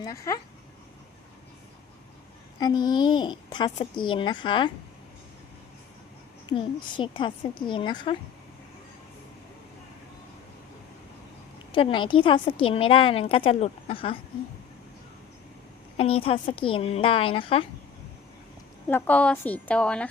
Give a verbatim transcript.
นะคะอันนี้ทัชสกรีนนะคะนี่เช็คทัชสกรีนนะคะจุดไหนที่ทัชสกรีนไม่ได้มันก็จะหลุดนะคะอันนี้ทัชสกรีนได้นะคะแล้วก็สีจอนะคะ